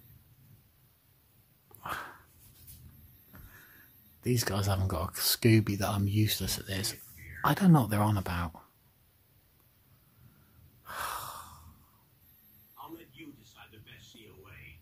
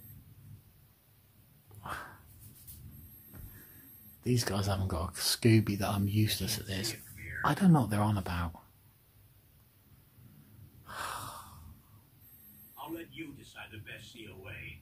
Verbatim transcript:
These guys haven't got a Scooby that I'm useless at this. I don't know what they're on about. I'll let you decide the best C O A.